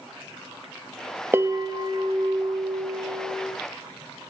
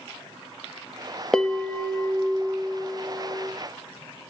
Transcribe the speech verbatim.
(no speech)